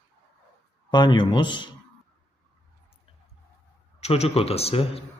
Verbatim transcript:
Banyomuz, çocuk odası,